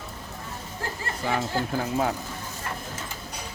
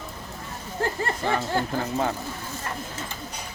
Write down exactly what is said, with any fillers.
สร้างเป็นผนังบ้าน